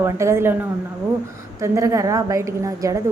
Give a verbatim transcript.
వంటగదిలోనే ఉన్నావు, తొందరగా రా బయటికి, నాకు జడ